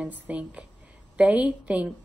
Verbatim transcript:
think. They think